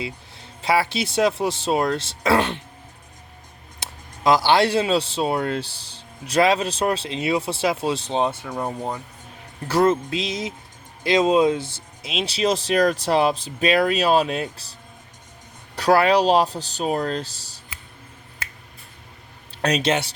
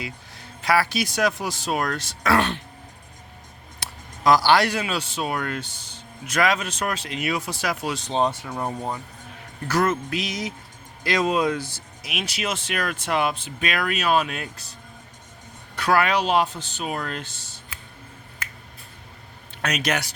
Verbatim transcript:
Pachycephalosaurus, uh, Isanosaurus, Dravidosaurus, and Euophocephalus lost in round one. Group B, it was Anchiloceratops, Baryonyx, Cryolophosaurus, and Gastrosaurus.